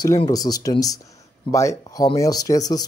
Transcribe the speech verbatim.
insulin resistance by homeostasis